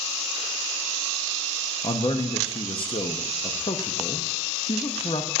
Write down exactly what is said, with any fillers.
On learning that she was still approachable, he looked her up